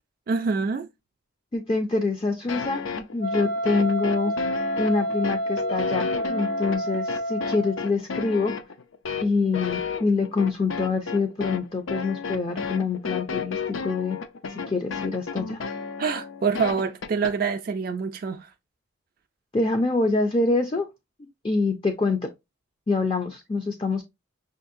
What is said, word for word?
Ajá. Si te interesa Suiza, yo tengo una prima que está allá. Entonces, si quieres, le escribo y, y le consulto a ver si de pronto pues, nos puede dar como un plan turístico de si quieres ir hasta allá. Por favor, te lo agradecería mucho. Déjame, voy a hacer eso y te cuento y hablamos. Nos estamos